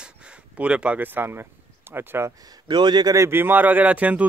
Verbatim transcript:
पूरे पाकिस्तान में। अच्छा, ॿियो जे कॾहिं बीमार वग़ैरह थियनि तूं